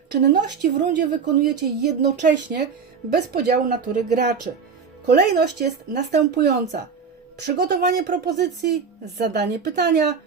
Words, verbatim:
Czynności w rundzie wykonujecie jednocześnie, bez podziału na tury graczy. Kolejność jest następująca. Przygotowanie propozycji, zadanie pytania,